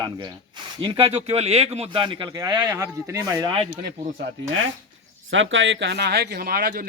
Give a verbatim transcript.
जान गए हैं। इनका जो केवल एक मुद्दा निकल के आया, यहाँ पे जितनी महिलाएं जितने पुरुष साथी हैं, सबका ये कहना है कि हमारा जो